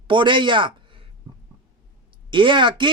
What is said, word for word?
por ella. He aquí